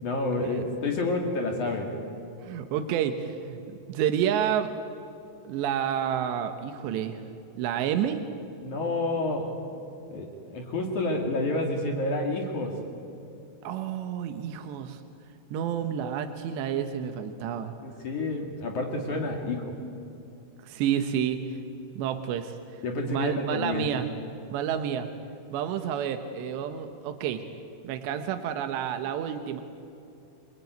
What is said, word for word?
No, güey, estoy seguro que te la sabes. Ok, sería la... Híjole, ¿la M? No, eh, justo la, la llevas diciendo, era hijos. Oh, hijos. No, la H y la S me faltaba. Sí, aparte suena, hijo. Sí, sí. No, pues, Yo pensé mal, que mala mía, mala mía. Vamos a ver, eh, vamos- ok, me alcanza para la, la última.